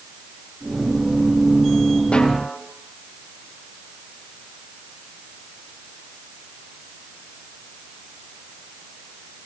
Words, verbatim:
(no speech)